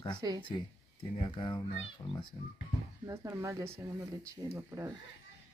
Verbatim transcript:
Acá. Sí. Sí, tiene acá una formación. No es normal de segundo leche evaporada.